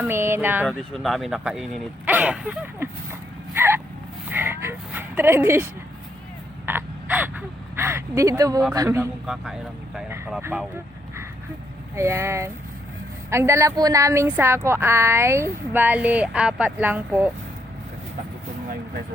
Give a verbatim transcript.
Kami na tradisyon namin na kainin ito. Tradisyon. Dito po kami. Kung kakain ng tayo ng kalabaw. Ayan. Ang dala po naming sako ay bali apat lang po. Kasi takutom ngayon.